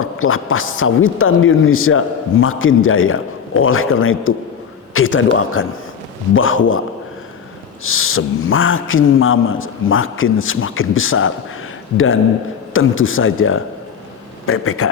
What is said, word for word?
kelapa sawitan di Indonesia makin jaya. Oleh karena itu kita doakan bahwa semakin lama makin semakin besar, dan tentu saja P P K